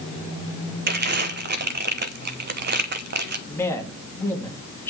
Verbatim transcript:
May I? Goodness.